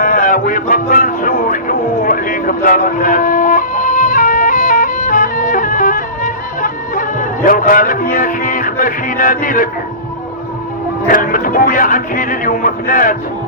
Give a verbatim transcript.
ويفضل زوجته عليك بدار الناس. يلقى لك يا شيخ باش ينادي لك كلمة بويا عن شي اليوم فنات.